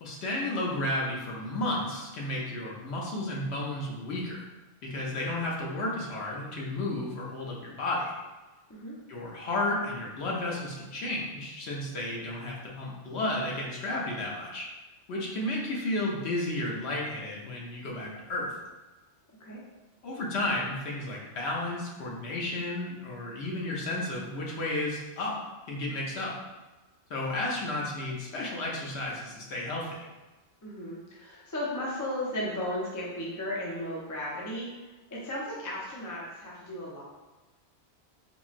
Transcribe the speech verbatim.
Well, standing in low gravity for months can make your muscles and bones weaker because they don't have to work as hard to move or hold up your body. Hmm. Your heart and your blood vessels can change since they don't have to pump blood against gravity that much, which can make you feel dizzy or lightheaded when you go back to Earth. Okay. Over time, things like balance, coordination, or even your sense of which way is up can get mixed up. So astronauts need special exercises to stay healthy. Hmm. So if muscles and bones get weaker in low gravity, it sounds like astronauts have to do a lot